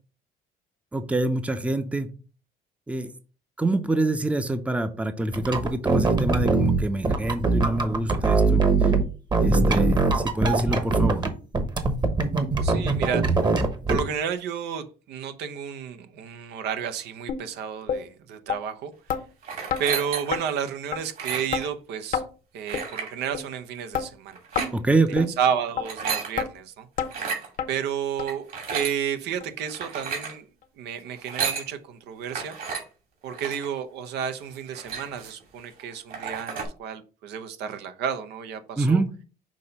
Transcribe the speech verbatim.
Okey, hay mucha gente. Eh, ¿cómo podrías decir eso para para clarificar un poquito más el tema de como que me engento y no me gusta esto? Este, si puedes decirlo, por favor. Sí, mira, por lo general yo no tengo un un horario así muy pesado de de trabajo, pero bueno, a las reuniones que he ido, pues, eh, por lo general son en fines de semana, Okey, okey. días sábados, días viernes, ¿no? Pero, eh, fíjate que eso también me me genera mucha controversia, porque digo, o sea, es un fin de semana, se supone que es un día en el cual, pues, debo estar relajado, ¿no? Ya pasó Ujú.